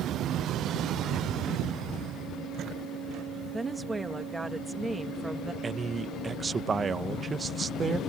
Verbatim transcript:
Venezuela got its name from the... Any exobiologists there?